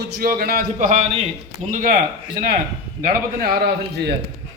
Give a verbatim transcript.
ఉద్యోగణాధిపహ అని ముందుగా గణపతిని ఆరాధన చేయాలి.